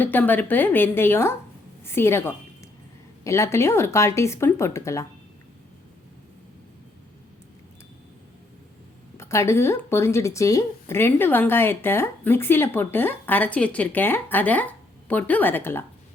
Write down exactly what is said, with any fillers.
உளுத்தம்பருப்பு, வெந்தயம், சீரகம் எல்லாத்துலேயும் ஒரு கால் டீஸ்பூன் போட்டுக்கலாம். கடுகு பொரிஞ்சிடுச்சு. ரெண்டு வெங்காயத்தை மிக்சியில் போட்டு அரைச்சி வச்சுருக்கேன், அதை போட்டு வதக்கலாம்.